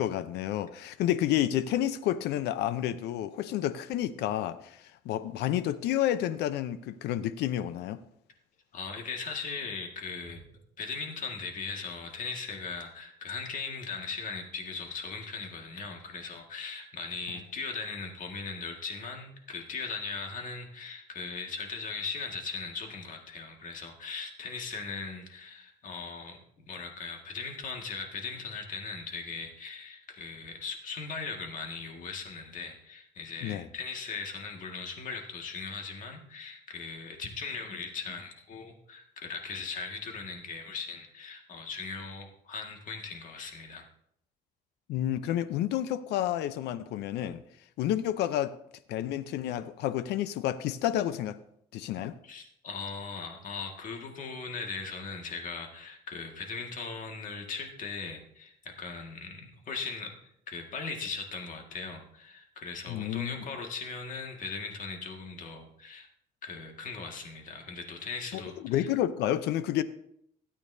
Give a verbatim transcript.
것 같네요. 근데 그게 이제 테니스 코트는 아무래도 훨씬 더 크니까 뭐 많이 더 뛰어야 된다는 그, 런 느낌이 오나요? 어, 이게 사실 그 배드민턴 대비해서 테니스가 그 한 게임당 시간이 비교적 적은 편이거든요. 그래서 많이 뛰어다니는 범위는 넓지만 그 뛰어다녀야 하는 그 절대적인 시간 자체는 좁은 것 같아요. 그래서 테니스는 어 뭐랄까요? 배드민턴 제가 배드민턴 할 때는 되게 그 수- 순발력을 많이 요구했었는데 이제 네. 테니스에서는 물론 순발력도 중요하지만 그 집중력을 잃지 않고 그 라켓을 잘 휘두르는 게 훨씬 어, 중요한 포인트인 것 같습니다. 음, 그러면 운동 효과에서만 보면은 운동 효과가 배드민턴하고 하고 테니스가 비슷하다고 생각 드시나요? 어, 어, 그 부분에 대해서는 제가 그 배드민턴을 칠 때 약간 훨씬 그 빨리 지쳤던 것 같아요. 그래서 운동 음, 효과로 치면은 배드민턴이 조금 더 그 큰 것 같습니다. 근데 또 어, 테니스도 왜 그럴까요? 저는 그게